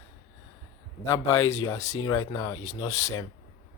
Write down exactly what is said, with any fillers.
That bias you are seeing right now is not same.